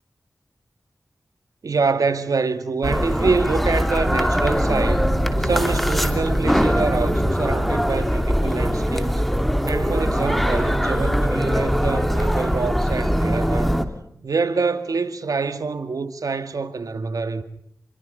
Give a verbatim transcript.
Yeah, that's very true. And if we look at the natural side, some historical places are also surrounded by beautiful landscapes. And for example, Jabalpur belongs the Bhimber Rocks at Uttarakhand, where the cliffs rise on both sides of the Narmada River.